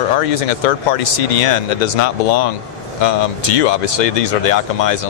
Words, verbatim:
are using a third-party C D N that does not belong um, to you, obviously. These are the Akamai's